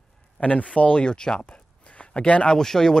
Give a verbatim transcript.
and then follow your chop. Again, I will show you what